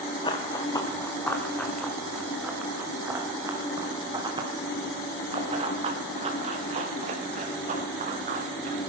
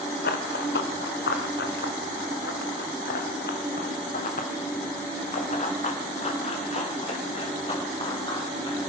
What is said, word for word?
(no speech)